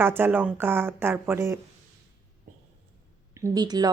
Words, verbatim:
কাঁচা লঙ্কা, তারপরে বিট লবণ,